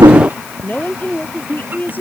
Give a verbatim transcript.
No one can work as neatly as